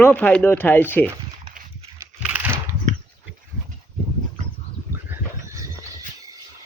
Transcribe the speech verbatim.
ઘણો ફાયદો થાય છે.